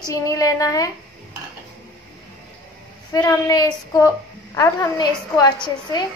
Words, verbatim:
चीनी लेना है। फिर हमने इसको अब हमने इसको अच्छे से